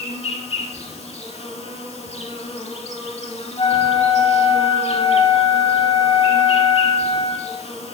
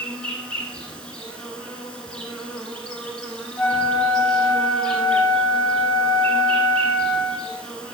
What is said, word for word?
(no speech)